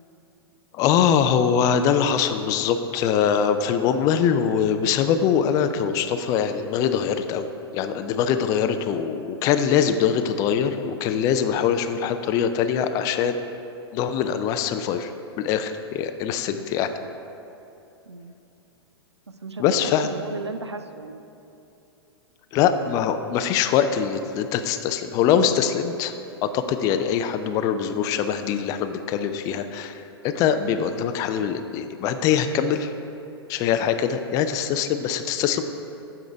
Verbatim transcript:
آه، هو ده اللي حصل بالضبط في المُجمل، وبسببه أنا كمصطفى يعني دماغي اتغيّرت أوي، يعني دماغي اتغيّرت و وكان لازم دماغي تتغيّر، وكان لازم أحاول أشوف لها طريقة تانية عشان نوع من أنواع الsurvival من الآخر يعني instinct يعني. إمم. بس مش بس ف هتستسلم قصاد اللي أنت حاسّه يعني. لأ، ما هو ما فيش وقت إن إن أنت تستسلم، هو لو استسلمت أعتقد يعني أي حد مَر بظروف شبه دي اللي إحنا بنتكلّم فيها، أنت بيبقى قدّامك حل من الاتنين، يبقى أنت يا هتكمّل عشان هي الحياة كده، يا هتستسلم بس تستسلم